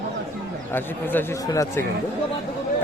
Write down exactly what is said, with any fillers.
আশি পঁচাশি শোনাচ্ছে কিন্তু।